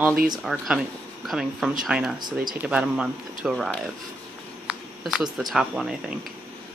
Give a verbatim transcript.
All these are coming coming from China, so they take about a month to arrive. This was the top one, I think.